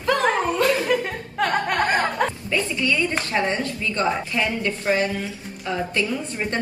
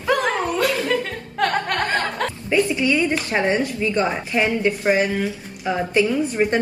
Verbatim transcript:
Boom! Basically, this challenge, we got ten different uh, things written